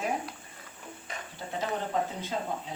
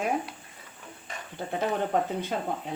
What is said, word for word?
கிட்டத்தட்ட ஒரு பத்து நிமிஷம் இருக்கும்.